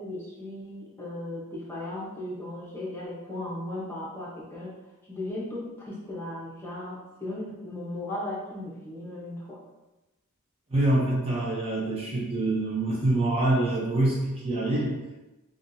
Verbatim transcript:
Je suis, heu, défaillante, donc j'ai déjà des points en moins par rapport à quelqu'un, je deviens toute triste là, genre, c'est même mon moral là qui me finit même une fois. Oui, en fait, tu il y a des chutes de de mo de morale, heu, brusques qui arrivent